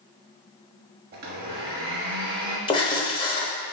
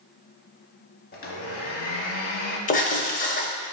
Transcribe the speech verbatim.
(no speech)